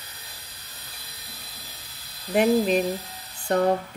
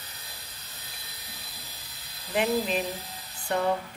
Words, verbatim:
Then we'll solve